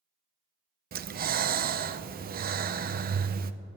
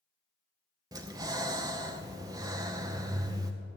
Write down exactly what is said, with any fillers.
(no speech)